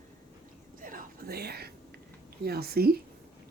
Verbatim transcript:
That over there. Y'all see?